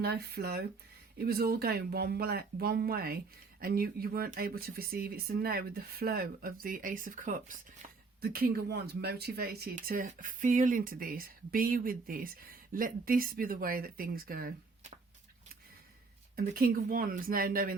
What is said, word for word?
no flow. It was all going one way, one way, and you, you weren't able to receive it. So now with the flow of the Ace of Cups, the King of Wands motivated to feel into this, be with this, let this be the way that things go. And the King of Wands now knowing